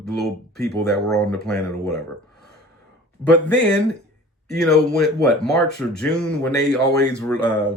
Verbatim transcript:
little people that were on the planet or whatever. But then, you know, when what March or June, when they always were uh,